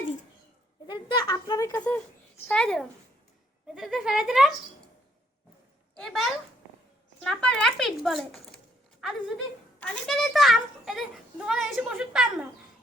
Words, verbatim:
এদেরটা আপনাদের কাছে ফেলে দিলাম এদেরটা ফেলে দিলাম এবার নাপা র্যাপিড বলে আর যদি অনেকে তো এদের দোকানে এসে ওষুধ পান না